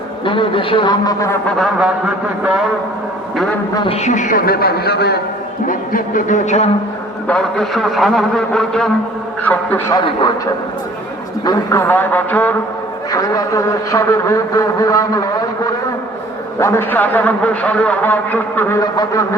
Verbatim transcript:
তিনি দেশের অন্যতম প্রধান রাজনৈতিক দল বিএনপির শীর্ষ নেতা হিসাবে নেতৃত্ব দিয়েছেন, দলকে সুসংহত করেছেন, শক্তিশালী করেছেন। দীর্ঘ নয় বছর স্বৈরাচার এরশাদের বিরুদ্ধে অবিরাম লড়াই করে উনিশশো একানব্বই সালে অবাধ সুষ্ঠু নিরাপত্তার